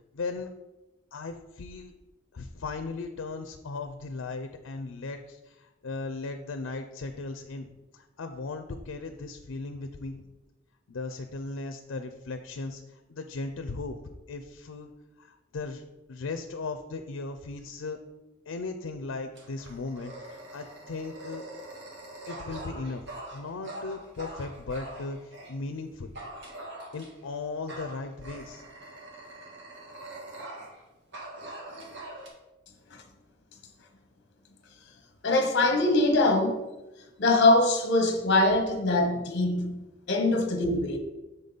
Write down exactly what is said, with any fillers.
When I feel finally turns off the light and lets uh, let the night settles in, I want to carry this feeling with me. The settleness, the reflections, the gentle hope. If uh, the rest of the year feels uh, anything like this moment, I think uh, it will be enough. Not uh, perfect, but uh, meaningful in all the right ways. When I finally lay down, the house was quiet in that deep end of the day way.